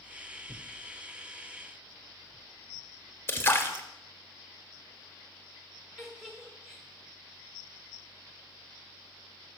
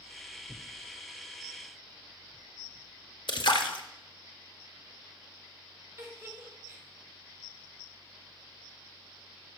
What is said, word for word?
(no speech)